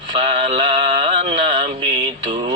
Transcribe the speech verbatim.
Fala nabitu